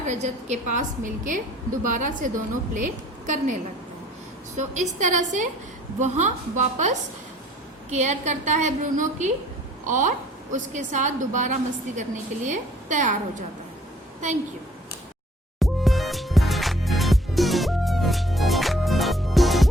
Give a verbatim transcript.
रजत के पास मिलके दोबारा से दोनों प्ले करने लगते हैं। सो so, इस तरह से वहाँ वापस केयर करता है ब्रूनो की और उसके साथ दोबारा मस्ती करने के लिए तैयार हो जाता है। Thank you.